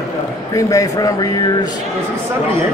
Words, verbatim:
Green Bay for a number of years. Was he seventy-eight?